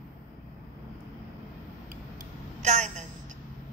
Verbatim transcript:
Diamond.